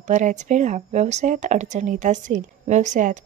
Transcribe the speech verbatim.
बऱ्याच वेळा व्यवसायात अडचण येत असेल, व्यवसायात